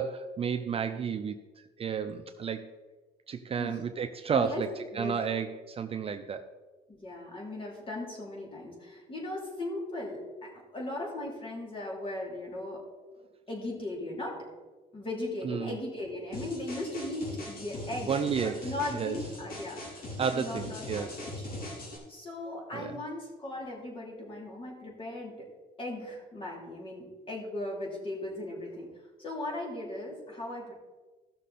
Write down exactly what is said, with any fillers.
made Maggie with um, like chicken with extras Yes, like chicken or yes. egg, something like that. Yeah, I mean, I've done so many times. You know, simple. A a lot of my friends uh, were, you know, vegetarian, not vegetarian, Mm. vegetarian. I mean, they used to eat ye- eggs, Only but eggs. not the Yes. uh, yeah, Other not things. not not Yes. veg. So I Yeah. once called everybody to my home. I prepared egg Maggie. I mean, egg uh, vegetables and everything. So what I did is how I prepared.